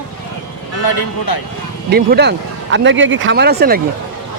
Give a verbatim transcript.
আমরা ডিম ফুটাই। ডিম ফুটান? আপনার কি কি খামার আছে নাকি?